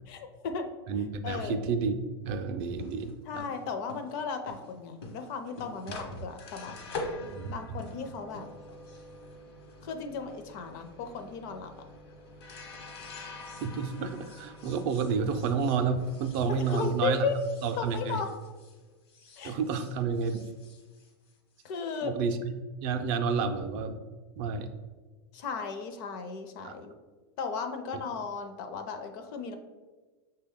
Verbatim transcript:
อันนี้เป็นเอแนวคิดที่อ ดีเออดีดีใช่แต่ว่ามันก็แล้วแต่คนไงด้วยความที่ตองมาไม่หลับเผื่อแต่แบบบางคนที่เขาแบบคือจริงๆมันอิจฉานะพวกคนที่นอนหลับอ่ะ มันก็ปกติว่าทุกคนต้องนอนนะคุณตองไม่นอนน้อยละเราก็ทำยังไงไม่นอนแล้วคุณตองทำยังไงคือปกติใช้ยายานอนหลับหรือว่าไม่ใช้ใช้ใช้แต่ว่ามันก็นอนแต่ว่าแบบมันก็คือมี